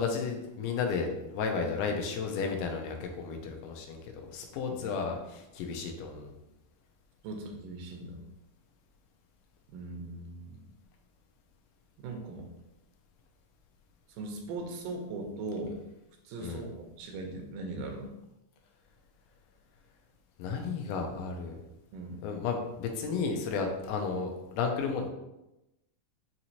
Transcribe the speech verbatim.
私みんなでワイワイドライブしようぜみたいなのには結構向いてるかもしれんけど、スポーツは厳しいと思う。スポーツは厳しいんだ。うーん、なんかそのスポーツ走行と普通走行の違いって何があるの？何がある、うん、まあ別にそれはあのランクルも